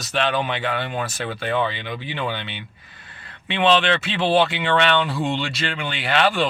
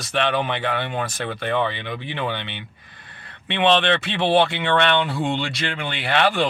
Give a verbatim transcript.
that, oh my God, I don't even want to say what they are, you know, but you know what I mean. Meanwhile, there are people walking around who legitimately have those